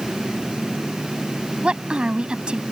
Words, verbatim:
What are we up to?